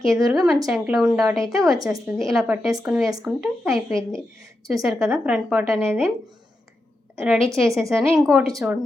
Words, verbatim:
ఎదురుగా మన చంకలో ఉన్న డాట్ అయితే వచ్చేస్తుంది. ఇలా పట్టేసుకుని వేసుకుంటే అయిపోయింది. చూసారు కదా ఫ్రంట్ పార్ట్ అనేది రెడీ చేసేసాను. ఇంకోటి చూడండి,